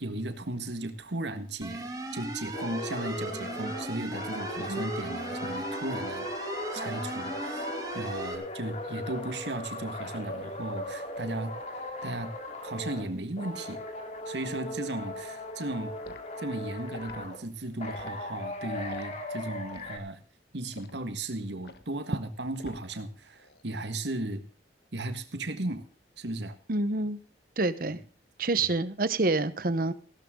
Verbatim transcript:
有一个通知就突然解就解封，相当于叫解封，所有的这种核酸点啊什么的突然的拆除，呃，就也都不需要去做核酸的，然后大家大家好像也没问题，所以说这种这种这么严格的管制制度的话，哈，对于这种呃疫情到底是有多大的帮助，好像也还是也还是不确定，是不是啊？嗯哼，对对，确实，而且可能